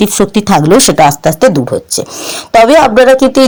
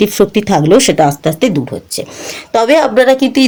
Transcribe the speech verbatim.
শক্তি থাকলেও সেটা আস্তে আস্তে দূর হচ্ছে। তবে আপনারা কিন্তু